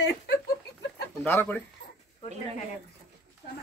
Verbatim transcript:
ದಾರ ಕೊಡಿ